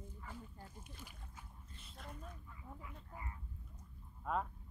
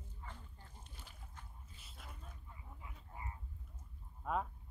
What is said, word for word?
Ha?